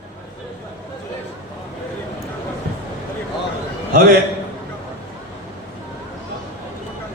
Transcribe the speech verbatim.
હવે